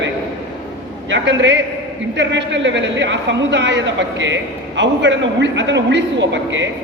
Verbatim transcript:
ಯಾಕಂದ್ರೆ ಇಂಟರ್ನ್ಯಾಷನಲ್ ಲೆವೆಲಲ್ಲಿ ಆ ಸಮುದಾಯದ ಬಗ್ಗೆ, ಅವುಗಳನ್ನು ಉಳಿ ಅದನ್ನು ಉಳಿಸುವ ಬಗ್ಗೆ